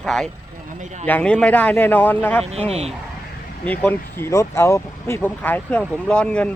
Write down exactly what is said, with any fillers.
ขายอย่างนี้ไม่ได้แน่นอนนะครับมีคนขี่รถเอาพี่ผมขายเครื่องผมร้อนเงิน